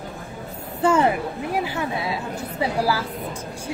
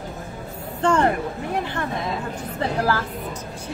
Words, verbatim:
So, me and Hannah have just spent the last two